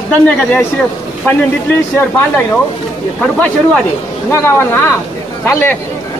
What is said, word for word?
దాన్నే కదా పన్నెండు ఇడ్లీ షేర్ పాలు తాగినావు కడుపా చెరువు అది ఇంకా కావాలన్నా చాలే